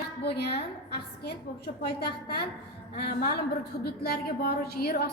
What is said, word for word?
bo'lgan Axsikent o'sha poytaxtdan ma'lum bir hududlarga boruvchi yer